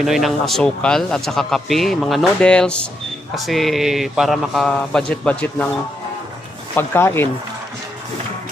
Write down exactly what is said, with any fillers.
Pinoy ng asukal at saka kape, mga noodles kasi para maka-budget-budget ng pagkain.